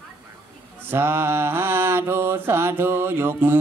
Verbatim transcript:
สาธุสาธุยกมือ